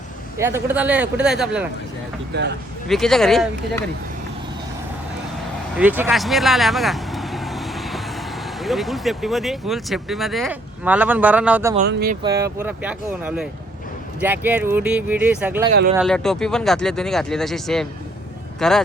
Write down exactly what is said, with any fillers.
हे आता कुठे चाललंय, कुठे जायचं आपल्याला? विकीच्या घरी. विकीच्या घरी. विकी काश्मीरला आलाय बघा, फुल सेफ्टी मध्ये. फुल सेफ्टी मध्ये. मला पण बरा नव्हता म्हणून मी पुरा पॅक होऊन आलोय. जॅकेट, उडी बिडी सगळं घालून आलोय. टोपी पण घातली, तुम्ही घातली तशी सेम. खरंच